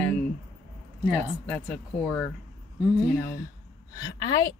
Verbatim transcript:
and yeah. that's that's a core, mm-hmm. you know. I